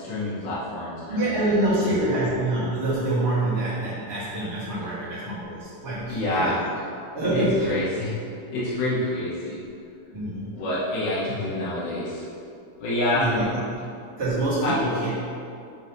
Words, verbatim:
streaming platforms and Yeah, everything. and they'll see your ads and, um, and they'll they'll market that that that's them, that's my record, that's my voice. Like, Yeah, it's crazy. It's pretty crazy Mhm. what A I can do nowadays. But yeah, Yeah, um, 'cause most I people can't